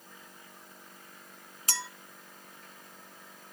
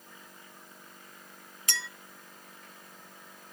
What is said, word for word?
(no speech)